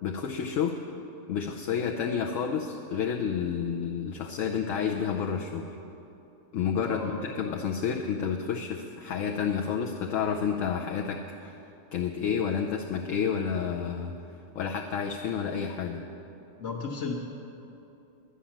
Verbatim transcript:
بتخش الشغل بشخصية تانية خالص غير ال- الشخصية اللي انت عايش بيها بره الشغل. مجرد ما بتركب الأسانسير انت بتخش في حياة تانية خالص، فتعرف انت حياتك كانت ايه، ولا انت اسمك ايه، ولا ولا حتى عايش فين، ولا اي حاجة. لو بتفصل.